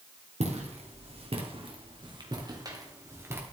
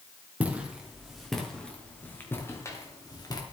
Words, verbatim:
(no speech)